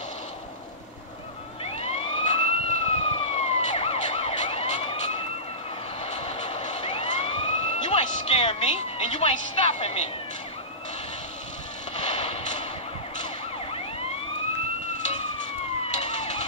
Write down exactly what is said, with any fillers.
You ain't scaring me, and you ain't stopping me.